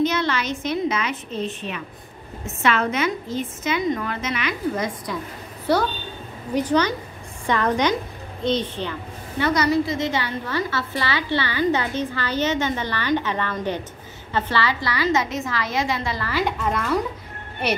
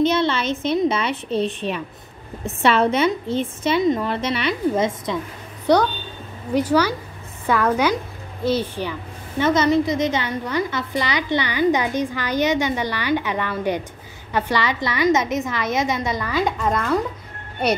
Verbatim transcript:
India lies in dash Asia. Southern, eastern, northern and western. So which one? Southern Asia. Now coming to the tenth one, a flat land that is higher than the land around it. A flat land that is higher than the land around it.